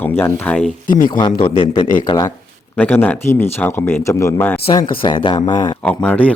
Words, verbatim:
ของยันไทยที่มีความโดดเด่นเป็นเอกลักษณ์ในขณะที่มีชาวเขมรจำนวนมากสร้างกระแสดราม่าออกมาเรียก